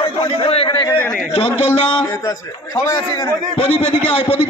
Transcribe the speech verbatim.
চঞ্চল দা প্রদীপ এদিকে আয়, প্রদীপ